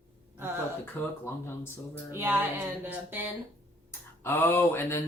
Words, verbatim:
Uh, what, the cook, Long John Silver? Yeah, and uh, Ben. Oh, and then